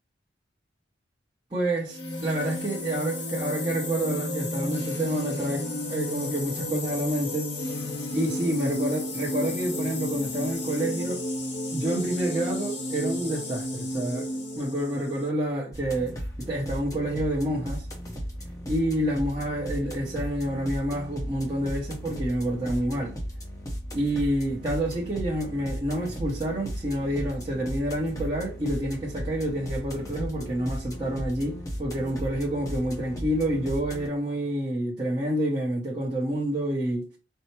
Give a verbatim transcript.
Pues la verdad es que ahora, que ahora que recuerdo, ¿verdad? Que está hablando de este tema, me trae eh, como que muchas cosas a la mente. Y sí, me recuerda, recuerdo que, por ejemplo, cuando estaba en el colegio, yo en primer grado era un desastre. O sea, me, acuerdo, me recuerdo la, que estaba en un colegio de monjas y las monjas ese año ahora me llamaban un montón de veces porque yo me portaba muy mal. Y tanto así que ellos me, no me expulsaron, sino dijeron, se termina el año escolar y lo tienes que sacar y lo tienes que ir para otro colegio porque no me aceptaron allí, porque era un colegio como que muy tranquilo y yo era muy tremendo y me metía con todo el mundo y